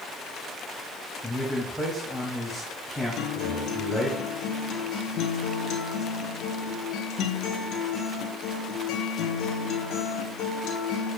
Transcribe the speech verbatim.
And he had been placed on his camp relay.